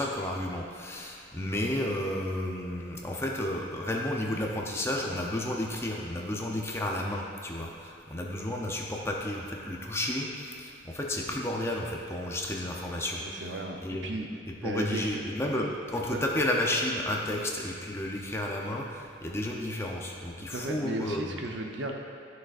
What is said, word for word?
comme argument. Mais euh, en fait, euh, réellement au niveau de l'apprentissage, on a besoin d'écrire, on a besoin d'écrire à la main, tu vois. On a besoin d'un support papier. En fait, le toucher, en fait, c'est primordial en fait, pour enregistrer des informations. Et puis, et pour rédiger. Et même euh, entre taper à la machine un texte et puis l'écrire à la main, il y a déjà une différence. Donc il faut. Mais aussi, euh, ce que je veux te dire,